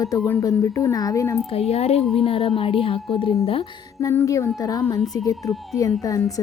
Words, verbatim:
ತೊಗೊಂಡು ಬಂದುಬಿಟ್ಟು ನಾವೇ ನಮ್ಮ ಕೈಯಾರೆ ಹೂವಿನ ಹಾರ ಮಾಡಿ ಹಾಕೋದ್ರಿಂದ ನನಗೆ ಒಂಥರ ಮನಸ್ಸಿಗೆ ತೃಪ್ತಿ ಅಂತ ಅನ್ಸುತ್ತೆ.